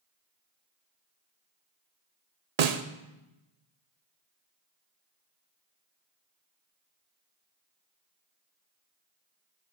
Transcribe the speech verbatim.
(no speech)